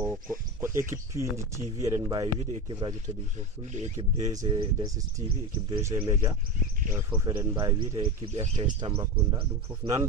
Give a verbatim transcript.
ko ko équipe Pindi T V eɗen mbawi wiide équipe radio télévision fulɓe équipe D G D S S T V équipe D G média fof eɗen mbawi wiide équipe R T S Tambacounda ɗum fof nan